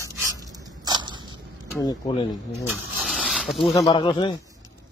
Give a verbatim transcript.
Ini cool ini. Ketemu sama Baraknos nih.